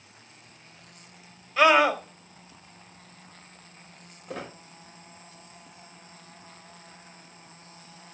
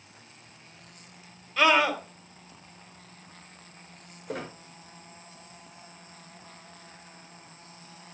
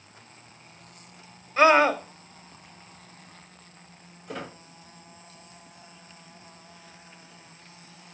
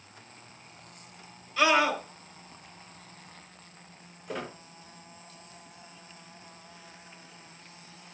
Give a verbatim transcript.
Ah!